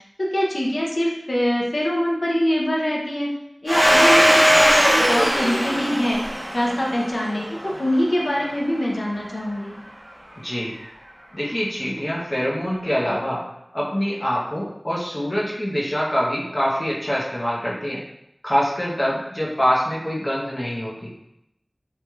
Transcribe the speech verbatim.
तो क्या चींटियाँ सिर्फ फे फेरोमोन पर ही निर्भर रहती हैं या अगर उनके पास कोई और तरीके भी हैं रास्ता पहचानने के, तो उन्हीं के बारे में भी मैं जानना चाहूँगी? जी, देखिए चींटियां फेरोमोन के अलावा अपनी आंखों और सूरज की दिशा का भी काफी अच्छा इस्तेमाल करती हैं, खासकर तब जब पास में कोई गंध नहीं होती।